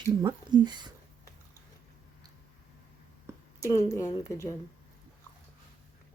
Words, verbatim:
Mais. Tingin-tingin ka dyan.